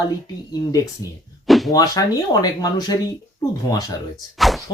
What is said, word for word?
Quality index নিয়ে ধোঁয়াশা নিয়ে অনেক মানুষেরই একটু ধোঁয়াশা রয়েছে।